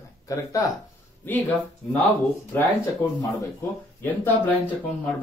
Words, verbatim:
ಕರೆಕ್ಟಾ? ಈಗ ನಾವು ಬ್ರಾಂಚ್ ಅಕೌಂಟ್ ಮಾಡಬೇಕು. ಎಂತ ಬ್ರಾಂಚ್ ಅಕೌಂಟ್ ಮಾಡಬೇಕು?